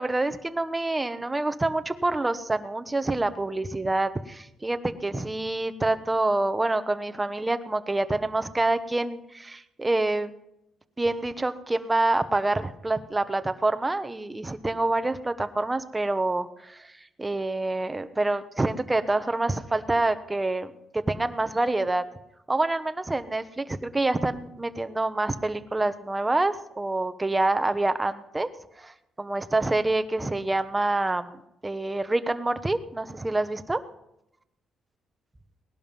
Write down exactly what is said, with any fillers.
verdad es que no me, no me gusta mucho por los anuncios y la publicidad. Fíjate que sí trato, bueno, con mi familia como que ya tenemos cada quien, eh, bien dicho, quién va a pagar pla- la plataforma y, y sí tengo varias plataformas, pero, eh, pero siento que de todas formas falta que, que tengan más variedad. O bueno, al menos en Netflix creo que ya están metiendo más películas nuevas o que ya había antes, como esta serie que se llama eh, Rick and Morty, no sé si la has visto.